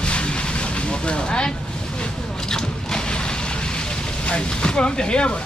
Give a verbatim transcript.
哎，哎，不能这黑呀不然。